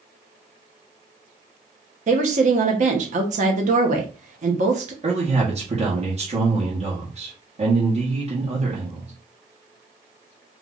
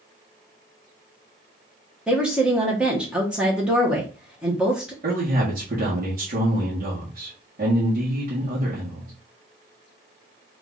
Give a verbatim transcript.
They were sitting on a bench outside the doorway, and both st- Early habits predominate strongly in dogs, and indeed in other animals.